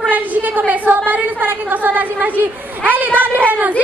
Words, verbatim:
A gente que começou, barulhos para quem gostou das rimas de L W Renanzinho.